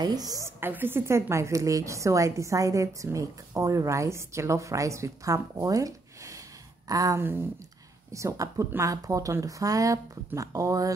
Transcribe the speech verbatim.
Guys, I visited my village, so I decided to make oil rice, jollof rice with palm oil. Um, so I put my pot on the fire, put my oil,